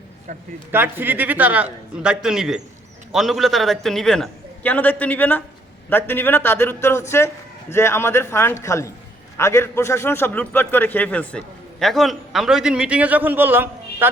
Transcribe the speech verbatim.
Card free দিবি, তারা দায়িত্ব নিবে, অন্যগুলো তারা দায়িত্ব নিবে না। কেন দায়িত্ব নিবে না? দায়িত্ব নিবে না তাদের উত্তর হচ্ছে যে আমাদের ফান্ড খালি, আগের প্রশাসন সব লুটপাট করে খেয়ে ফেলছে। এখন আমরা ওই দিন মিটিংয়ে যখন বললাম